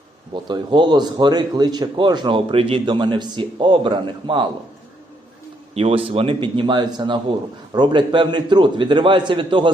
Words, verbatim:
Бо той голос згори кличе кожного: прийдіть до мене всі, обраних мало. І ось вони піднімаються нагору, роблять певний труд, відриваються від того